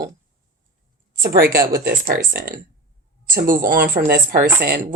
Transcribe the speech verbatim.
to break up with this person, to move on from this person.